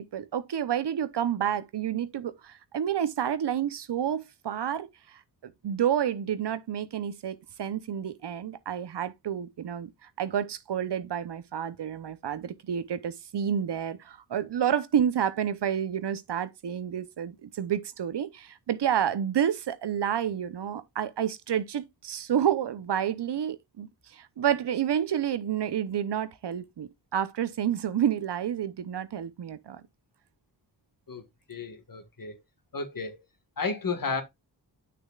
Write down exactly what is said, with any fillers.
people. Okay, why did you come back? You need to go. I mean, I started lying so far, though it did not make any se- sense in the end. I had to, you know, I got scolded by my father. My father created a scene there. A lot of things happen if I, you know, start saying this. Uh, it's a big story. But yeah, this lie, you know, i i stretched it so widely, but eventually it, n- it did not help me. After saying so many lies, it did not help me at all. Okay, okay, okay. I too have